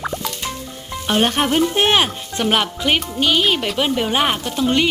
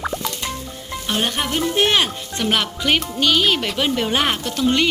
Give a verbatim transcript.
เอาละค่ะเพื่อนๆสำหรับคลิปนี้ไบเบิลเบลล่าก็ต้องรีบ